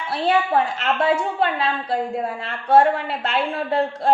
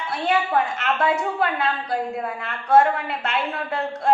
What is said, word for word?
અહીંયા પણ આ બાજુ પણ નામ કરી દેવાના. આ કર્વ અને બાયનોડલ